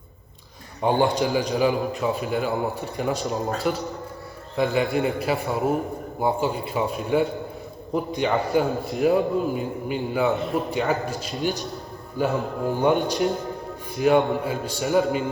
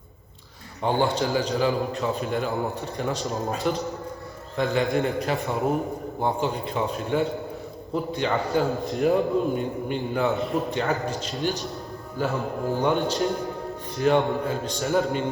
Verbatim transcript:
Allah Celle Celaluhu kafirleri anlatırken nasıl anlatır? فَالَّذِينَ كَفَرُوا muhakkak kafirler قُطِّعَتْ لَهُمْ ثِيَابٌ مِنْ نَارٍ قُطِّعَتْ biçilir lehum onlar için ثِيَابٌ elbiseler min